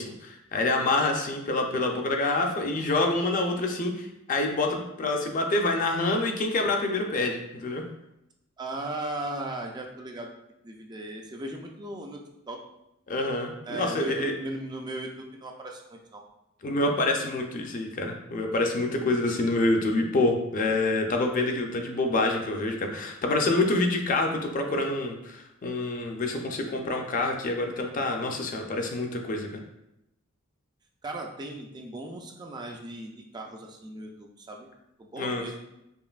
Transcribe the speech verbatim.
Aí ele amarra assim pela, pela boca da garrafa e joga uma na outra assim, aí bota pra ela se bater, vai narrando e quem quebrar primeiro perde, entendeu? Ah, já tô ligado que vídeo é esse. Eu vejo muito no, no TikTok. Uhum. É, Nossa, eu... no, no meu YouTube não aparece muito, não. O meu aparece muito isso aí, cara. O meu aparece muita coisa assim no meu YouTube. E, pô, é, tava vendo aqui o tanto de bobagem que eu vejo, cara. Tá aparecendo muito vídeo de carro que eu tô procurando um, um... ver se eu consigo comprar um carro aqui agora. Então tá... Nossa senhora, aparece muita coisa, cara. Cara, tem, tem bons canais de, de carros assim no YouTube, sabe? Bom, hum.